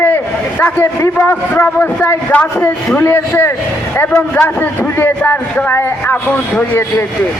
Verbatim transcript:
তাকে বিবস্ত্র অবস্থায় গাছে ঝুলিয়েছে এবং গাছে ঝুলিয়ে তার গায়ে আগুন ধরিয়ে দিয়েছে।